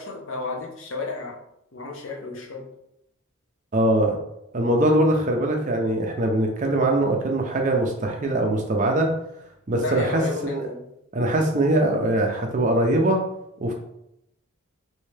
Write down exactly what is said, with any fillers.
بقوا قاعدين في الشوارع معرفش ياكلوا ويشربوا. اه، الموضوع ده برضه خلي بالك، يعني احنا بنتكلم عنه كأنه حاجة مستحيلة او مستبعدة، بس لا انا هي حاسس قريبة ان جدا. انا حاسس ان هي هتبقى قريبة.